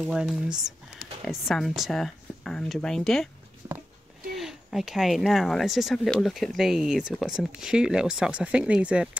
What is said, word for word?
ones. There's Santa and a reindeer. Okay, now let's just have a little look at these. We've got some cute little socks. I think these are